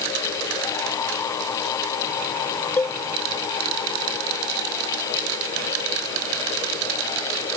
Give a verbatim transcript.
(no speech)